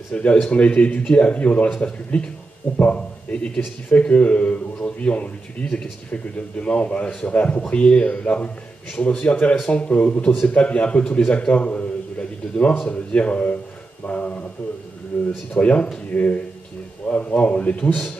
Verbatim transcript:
C'est-à-dire, est-ce qu'on a été éduqué à vivre dans l'espace public ou pas? Et, et qu'est-ce qui fait qu'aujourd'hui euh, on l'utilise, et qu'est-ce qui fait que de, demain on va se réapproprier euh, la rue? Je trouve aussi intéressant qu'autour de cette table, il y a un peu tous les acteurs euh, de la ville de demain. Ça veut dire euh, ben, un peu le citoyen, qui est, qui est moi, moi on l'est tous,